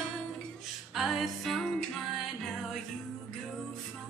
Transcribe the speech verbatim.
I found mine, now you go find